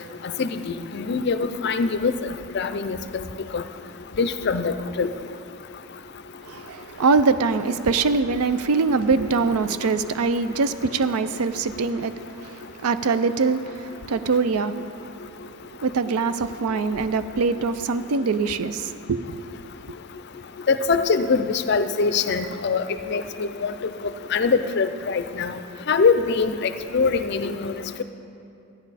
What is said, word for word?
Acidity, do you ever find yourself grabbing a specific of dish from that trip? All the time, especially when I'm feeling a bit down or stressed. I just picture myself sitting at, at a little trattoria with a glass of wine and a plate of something delicious. That's such a good visualization. Uh, it makes me want to book another trip right now. Have you been exploring any new restaurants?